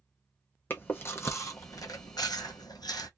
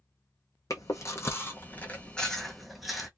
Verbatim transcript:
(no speech)